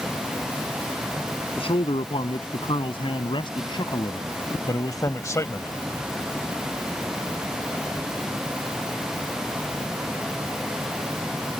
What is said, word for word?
The shoulder upon which the colonel's hand rested shook a little, but it was from excitement.